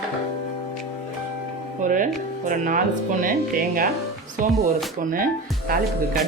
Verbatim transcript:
ஒரு ஒரு நாலு ஸ்பூனு தேங்காய், சோம்பு ஒரு ஸ்பூனு, தாளிப்புக்கு கடுகு